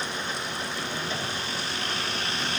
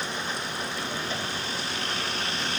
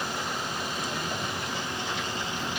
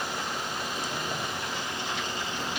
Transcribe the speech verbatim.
(no speech)